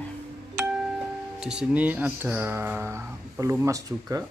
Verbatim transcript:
Di sini ada pelumas juga.